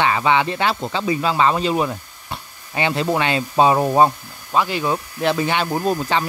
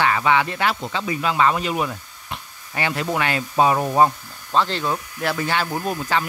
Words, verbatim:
Tả và điện áp của các bình đang báo bao nhiêu luôn này. Anh em thấy bộ này pro không? Quá ghê gớm. Đây là bình hai mươi bốn vôn một trăm.